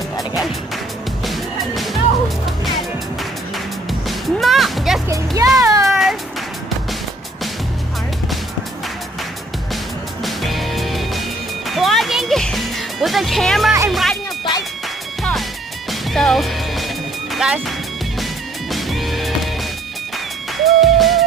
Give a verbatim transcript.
That again. No! No! Just kidding. Yes! Vlogging with a camera and riding a bike car. So, guys.